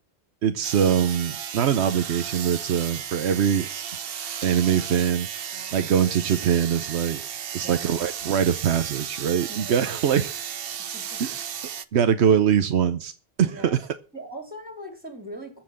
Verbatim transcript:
It's um not an obligation, but it's uh for every anime fan. Like going to Japan is like it's like a rite, rite of passage, right? You got like got to go at least once. Yeah. They also have like some really